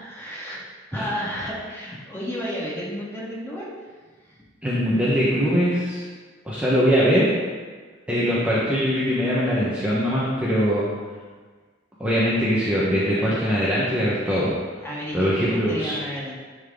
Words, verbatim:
Ah, oye, vaya a ver el Mundial de Clubes. El Mundial de Clubes, o sea, lo voy a ver. Eh, los partidos yo creo que me llaman la atención nomás, pero obviamente que si yo, desde cuarto en adelante voy a ver todo. A ver, ¿y Pero por qué equipo ejemplo, te llama s- la atención?